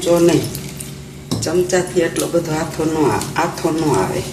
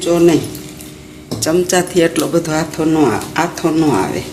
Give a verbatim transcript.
જો નહીં ચમચાથી એટલો બધો હાથો ન હાથો ન આવે